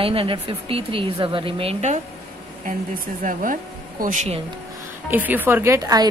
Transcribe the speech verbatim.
nine hundred fifty-three is our remainder and this is our quotient. If you forget, I